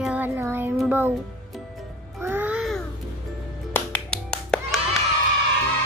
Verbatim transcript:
Rainbow. Wow.